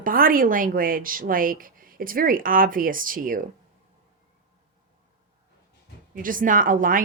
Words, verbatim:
body language, like it's very obvious to you. You're just not aligned